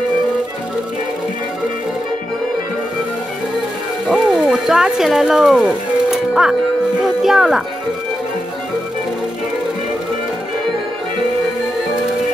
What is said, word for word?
哦，抓起来喽！哇，又掉了。